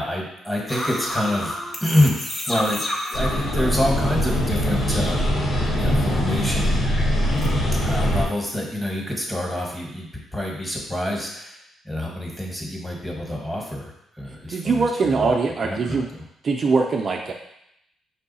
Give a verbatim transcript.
I I think it's kind of well, it, I think there's all kinds of different uh, you know, formation uh, levels that you know you could start off. You, you'd probably be surprised at how many things that you might be able to offer uh, as Did you far as work in audio, or did you background. did you work in like